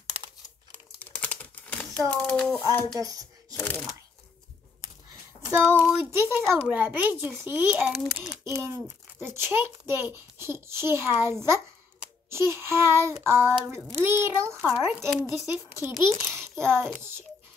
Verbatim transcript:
So I'll just show you mine. So this is a rabbit, you see, and in the chick, they he she has she has a little heart, and this is Kitty. Uh, she,